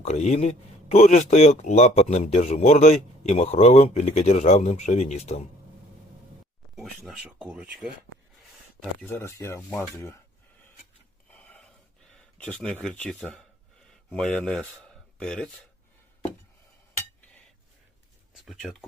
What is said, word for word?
Украины тоже стает лапотным держимордой и махровым великодержавним шовіністом. Ось наша курочка. Так, і зараз я вмазую чесник, гірчиця, майонез, перець. Спочатку